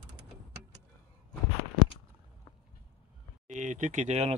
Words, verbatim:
tükid ei olnud